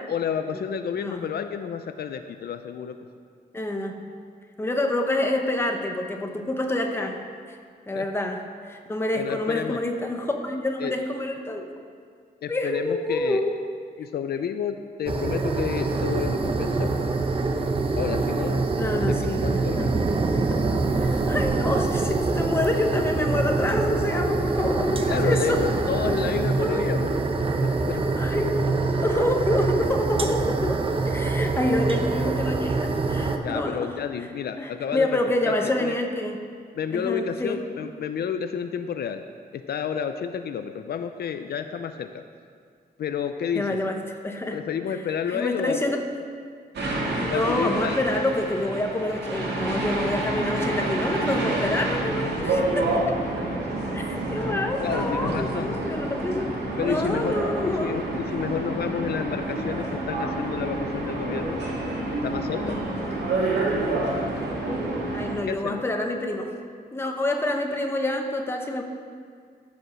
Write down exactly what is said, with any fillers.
O la evacuación del gobierno, pero alguien nos va a sacar de aquí, te lo aseguro que sí. Ah, lo único que provoca es, es pegarte, porque por tu culpa estoy acá. De verdad. No merezco, no merezco morir tan joven, yo no merezco morir tan joven. Esperemos que si sobrevivo, te prometo que te doy recompensa. Ahora sí, ¿no? No, no, sí. Ay, no, si, si tú te mueres, yo también me muero atrás, o sea, por favor. Claro, eso. Todos en la isla moriríamos. Ay, no, no, no. Ay, no, ya, no llega. Ya, no, pero ya, mira, acabas Mira, pero que ya va a ser en el que... Me envió, la ubicación, sí. me, me envió la ubicación en tiempo real. Está ahora a ochenta kilómetros. Vamos que ya está más cerca. Pero, ¿qué dices? Ya va, ya va. ¿Preferimos esperarlo a él? ¿Me está diciendo? No, vamos a esperarlo, que, que yo voy a comer. No, yo no voy a caminar ochenta kilómetros, vamos a esperarlo. ¿Qué más? Claro, no, no, pero ¿y si mejor, si, si mejor nos vamos en las embarcaciones que están haciendo la evacuación del gobierno? ¿Está más cerca? Ay, no, yo voy a esperar a mi primo. No, voy a esperar a mi primo ya, total, si me...